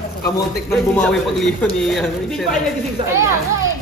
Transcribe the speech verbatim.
Kamotik nang bumawi pagliho ni ano. Hindi pa ay nagising sa kanya.